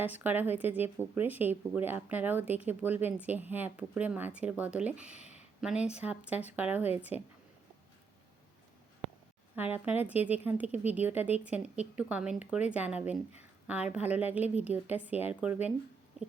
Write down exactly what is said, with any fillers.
চাষ করা হয়েছে যে পুকুরে, সেই পুকুরে। আপনারাও দেখে বলবেন যে হ্যাঁ, পুকুরে মাছের বদলে মানে সাপ চাষ করা হয়েছে। আর আপনারা যে যেখান থেকে ভিডিওটা দেখছেন একটু কমেন্ট করে জানাবেন, আর ভালো লাগলে ভিডিওটা শেয়ার করবেন।